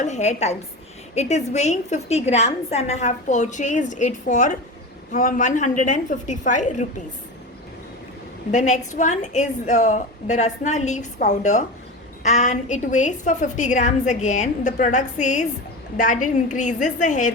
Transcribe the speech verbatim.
hair types. It is weighing fifty grams and I have purchased it for one hundred fifty-five rupees. The next one is uh, the Rasna Leaves powder, and it weighs for fifty grams again. The product says that it increases the hair